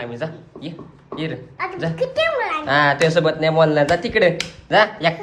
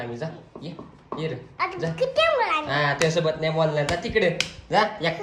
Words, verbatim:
आम्ही जा ये ये रे जा. हा त्यासोबत नाही बोलणार जा तिकडे जा.